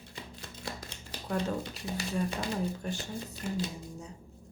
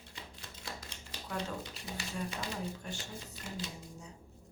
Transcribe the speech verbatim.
Quoi d'autre que je vous ai à faire dans les prochaines semaines?